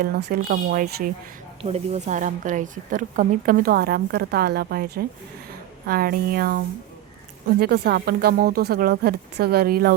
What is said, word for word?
नसेल कमवायची, थोडे दिवस आराम करायची, तर कमीत कमी तो आराम करता आला पाहिजे. आणि म्हणजे कसं आपण कमवतो, सगळं खर्च घरी लावतो,